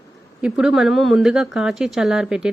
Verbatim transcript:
ఇప్పుడు మనము ముందుగా కాచి చల్లారి పెట్టిన